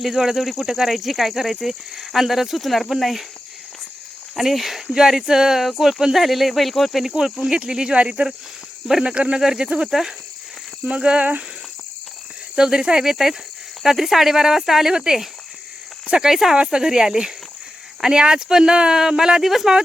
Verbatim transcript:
जोडाजोडी कुठं करायची काय करायचे अंधारात सुचणार पण नाही. आणि ज्वारीचं कोळपण झालेलं आहे, बैल कोळप्याने कोळपून घेतलेली ज्वारी तर भरणं करणं गरजेचं होतं. मग चौधरी साहेब येत आहेत. रात्री साडेबारा वाजता आले होते, सकाळी सहा वाजता घरी आले. आणि आज पण मला दिवस मावत